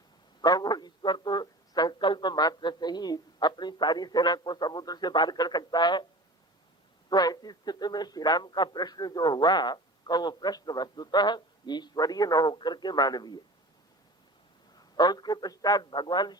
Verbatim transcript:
तो वो ईश्वर तो संकल्प मात्र से ही अपनी सारी सेना को समुद्र से पार कर सकता है। तो ऐसी स्थिति में श्री राम का प्रश्न जो हुआ का वो प्रश्न वस्तुतः ईश्वरीय न होकर के मानवीय। और उसके पश्चात भगवान